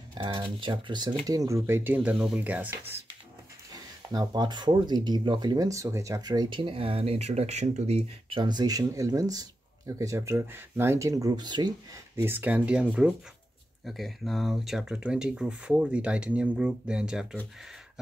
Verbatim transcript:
and chapter seventeen, group eighteen, the noble gases. Now part four, the D block elements. Okay, chapter eighteen, an introduction to the transition elements. Okay, chapter nineteen, group three, the scandium group. Okay, now chapter twenty, group four, the titanium group. Then chapter